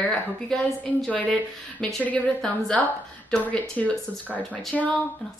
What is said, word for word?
I hope you guys enjoyed it. Make sure to give it a thumbs up. Don't forget to subscribe to my channel, and I'll see you